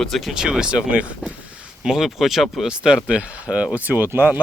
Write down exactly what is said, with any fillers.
Закінчилися в них, могли б хоча б стерти оцю от на